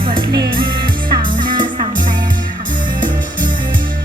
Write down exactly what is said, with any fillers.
บทเพลงสาวนาสาวแฟนค่ะ